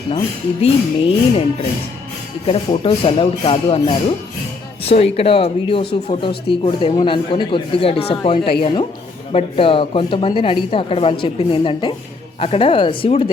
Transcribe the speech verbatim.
ఇది main entrance. ఇక్కడ photos allowed కాదు అన్నారు. సో ఇక్కడ వీడియోస్ ఫొటోస్ తీయకూడదేమో అని అనుకొని కొద్దిగా డిసప్పాయింట్ అయ్యాను. బట్ కొంతమందిని అడిగితే అక్కడ వాళ్ళు చెప్పింది ఏంటంటే అక్కడ శివుడు